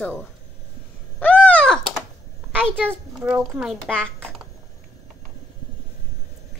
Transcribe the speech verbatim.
So, ah! I just broke my back.